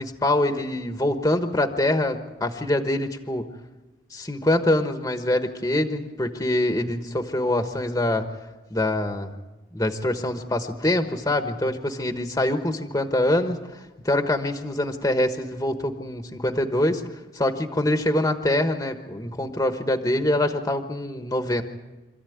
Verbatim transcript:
principal, ele voltando pra Terra, a filha dele, tipo, cinquenta anos mais velha que ele, porque ele sofreu ações da, da, da distorção do espaço-tempo, sabe? Então, tipo assim, ele saiu com cinquenta anos, teoricamente nos anos terrestres ele voltou com cinquenta e dois, só que quando ele chegou na Terra, né, encontrou a filha dele, ela já estava com noventa.